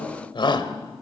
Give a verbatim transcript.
Ah.